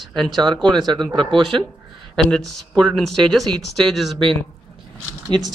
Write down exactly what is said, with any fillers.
and charcoal in a certain proportion, and it's put it in stages. Each stage has been each